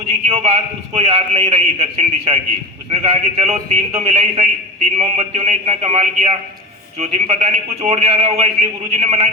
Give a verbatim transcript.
जी की वो बात उसको याद नहीं रही दक्षिण दिशा की। उसने कहा कि चलो तीन तो मिला ही सही, तीन मोमबत्तियों ने इतना कमाल किया, चौथी में पता नहीं कुछ और ज्यादा होगा इसलिए गुरुजी ने मना